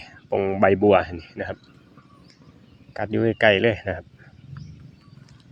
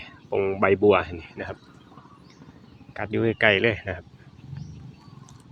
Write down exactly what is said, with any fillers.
ตรงใบบัวนี่นะครับกัดอยู่ใกล้เลยนะครับ